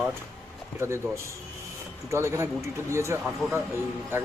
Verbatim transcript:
আট, এটা দিয়ে দশ, টোটাল এখানে গুটিটা দিয়েছে আঠেরোটা, এই